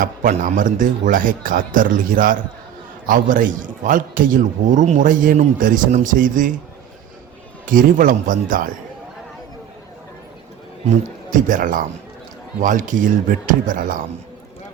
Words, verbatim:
அப்பன் அமர்ந்து உலகை காத்தருளுகிறார். அவரை வாழ்க்கையில் ஒரு முறையேனும் தரிசனம் செய்து கிரிவலம் வந்தால் முக்தி பெறலாம், வாழ்க்கையில் வெற்றி பெறலாம்.